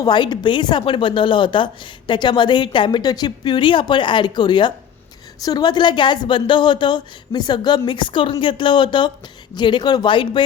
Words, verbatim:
White base आपण बनवला होता त्याच्यामध्ये ही टॅमॅटोची प्युरी आपण ॲड करूया. सुरुवातीला गॅस बंद होतं, मी सगळं मिक्स करून घेतलं होतं जेणेकरून व्हाईट बेस